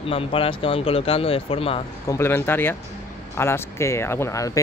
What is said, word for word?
mamparas que van colocando de forma complementaria a las que, bueno, al